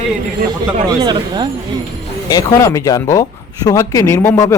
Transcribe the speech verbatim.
এখন আমি জানবো সোহাগকে নির্মমভাবে